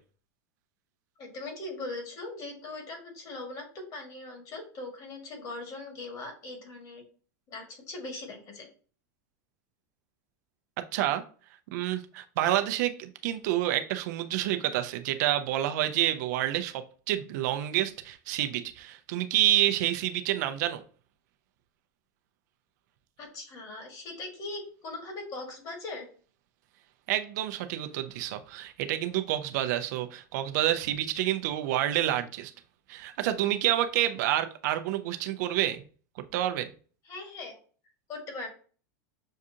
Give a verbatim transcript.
হ্যাঁ, তুমি ঠিক বলেছো। যেহেতু এটা হচ্ছে লবণাক্ত পানির অঞ্চল, তো ওখানে হচ্ছে গর্জন, গেওয়া এই ধরনের গাছ হচ্ছে বেশি দেখা যায়। আচ্ছা, উম, বাংলাদেশে কি- কিন্তু একটা সমুদ্র সৈকত আছে যেটা বলা হয় যে ওয়ার্ল্ডের সবচেয়ে লংগেস্ট সি বিচ। তুমি কি সেই সি বিচের নাম জানো? আচ্ছা, সেটা কি কোনোভাবে কক্সবাজার? একদম সঠিক উত্তর দিছ। এটা কিন্তু কক্সবাজার। সো কক্সবাজার সি বিচটা কিন্তু ওয়ার্ল্ডের লার্জেস্ট। আচ্ছা, তুমি কি আমাকে আর আর কোনো কোশ্চেন করবে? করতে পারবে? হ্যাঁ হ্যাঁ, করতে পারো।